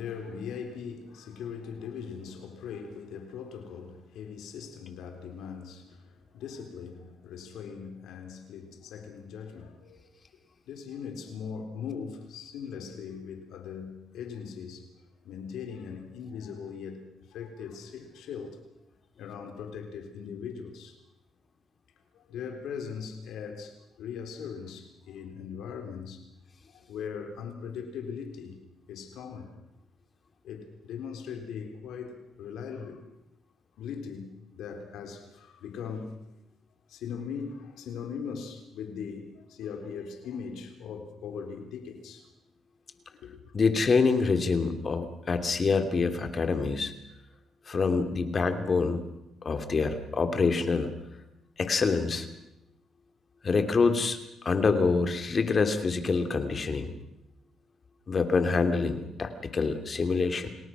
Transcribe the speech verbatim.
Their V I P security divisions operate with a protocol-heavy system that demands discipline, restraint, and split-second judgment. These units more move seamlessly with other agencies, maintaining an invisible yet effective shield around protective individuals. Their presence adds reassurance in environments where unpredictability is common. It demonstrates the quiet reliability that has become synonymous with the C R P F's image of over the decades. The training regime of, at C R P F academies from the backbone of their operational excellence. Recruits undergo rigorous physical conditioning, weapon handling, tactical simulation,